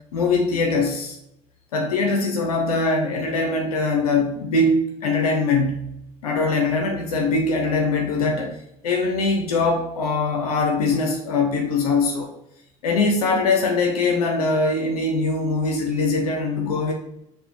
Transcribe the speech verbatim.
Movie theaters. The theaters is one of the entertainment, uh, the big entertainment. Not only entertainment, it's a big entertainment to that any job or, or business uh, peoples also. Any Saturday, Sunday came and uh, any new movies released it and go